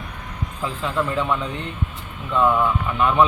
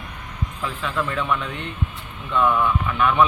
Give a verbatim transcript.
కలిసినాక madam అన్నది ఇంకా normal